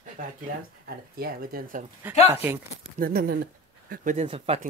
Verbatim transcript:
Right, and yeah, we're doing some fucking no no no no. We're doing some fucking